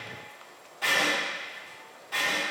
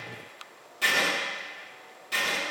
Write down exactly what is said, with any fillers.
(no speech)